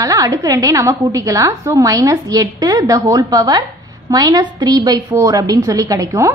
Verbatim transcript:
அதனால அடுக்கு ரெண்டையும் நம்ம கூட்டிக்கலாம். ஸோ மைனஸ் எட்டு the whole power minus three by four அப்படின்னு சொல்லி கிடைக்கும்.